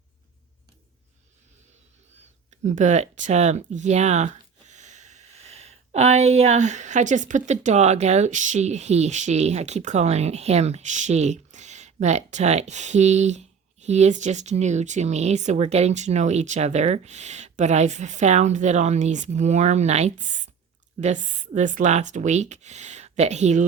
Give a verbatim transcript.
But um, yeah, I uh, I just put the dog out. She, he, she. I keep calling him she, but uh, he he is just new to me, so we're getting to know each other. But I've found that on these warm nights, this this last week, that he